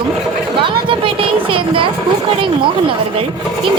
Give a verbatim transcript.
வாலாஜாபேட்டையை சேர்ந்த பூக்கடை மோகன் அவர்கள் இந்த